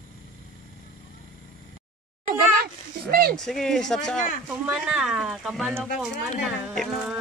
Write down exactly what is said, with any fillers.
Sige, sap-sap. Humana, kabalo ko, humana.